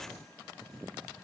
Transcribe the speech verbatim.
(no speech)